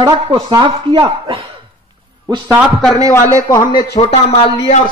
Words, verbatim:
सड़क को साफ किया। उस साफ करने वाले को हमने छोटा मान लिया और